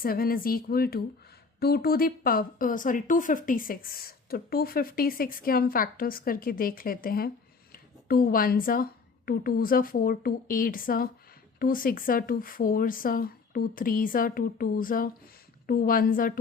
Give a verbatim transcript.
seven is equal to two to the power uh, sorry two fifty-six. तो two fifty-six के हम factors करके देख लेते हैं. टू वन ज़ा, टू टू ज़ा फोर, टू एट ज़ा, टू सिक्स ज़ा, टू फोर ज़ा, टू थ्री ज़ा, टू टू ज़ा, टू वन ज़ा,